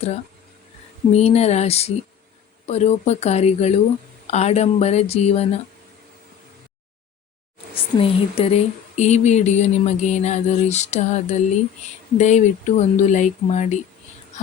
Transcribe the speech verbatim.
ನಕ್ಷತ್ರ ಮೀನರಾಶಿ. ಪರೋಪಕಾರಿಗಳು, ಆಡಂಬರ ಜೀವನ. ಸ್ನೇಹಿತರೆ, ಈ ವಿಡಿಯೋ ನಿಮಗೇನಾದರೂ ಇಷ್ಟ ಆದಲ್ಲಿ ದಯವಿಟ್ಟು ಒಂದು ಲೈಕ್ ಮಾಡಿ.